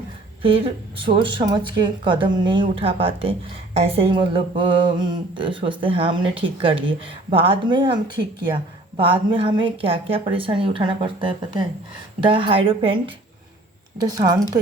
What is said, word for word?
फिर सोच समझ के कदम नहीं उठा पाते, ऐसे ही मतलब सोचते हैं हमने ठीक कर लिए, बाद में हम ठीक किया, बाद में हमें क्या क्या परेशानी उठाना पड़ता है पता है। द हायरोफेंट, द शांत